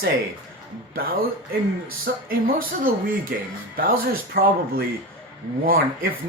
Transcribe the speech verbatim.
say, Bow in, so, in most of the Wii games, Bowser's probably one, if